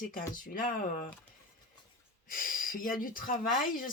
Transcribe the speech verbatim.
C'est quand celui-là, euh, il y a du travail. Je